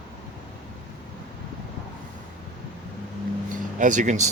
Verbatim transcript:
As you can